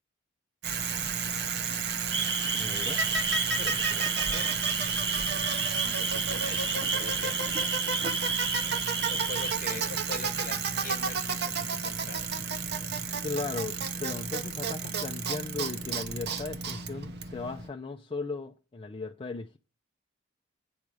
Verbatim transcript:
Claro, pero entonces acá estás planteando de que la libertad de expresión se basa no solo en la libertad de elegir